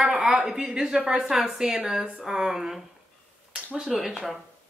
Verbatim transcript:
If you, this is your first time seeing us, um, we should do an intro.